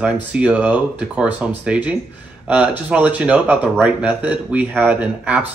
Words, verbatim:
I'm C O O of Decorus Home Staging. Uh, just want to let you know about the right method. We had an absolute